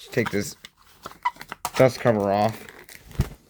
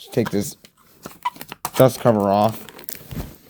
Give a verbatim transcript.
Just take this dust cover off.